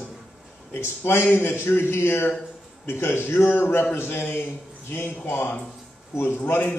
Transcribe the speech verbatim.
explaining that you're here because you're representing Jean Quan, who is running